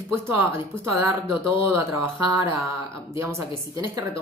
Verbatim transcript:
dispuesto a, dispuesto a darlo todo, a trabajar, a, a, digamos, a que si tenés que retomar